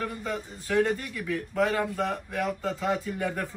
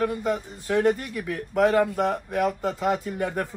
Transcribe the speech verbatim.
Söylediği gibi bayramda veyahut da tatillerde